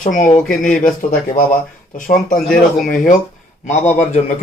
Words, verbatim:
সময় ওকে নিয়ে ব্যস্ত থাকে বাবা। তো সন্তান যেরকমই হোক মা বাবার জন্য